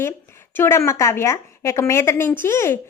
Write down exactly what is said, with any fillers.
చూడమ్మ కావ్య, ఇక మీద నుంచి